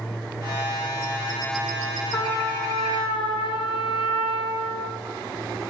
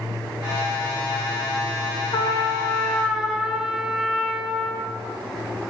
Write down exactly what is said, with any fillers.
(no speech)